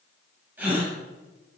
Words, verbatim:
(no speech)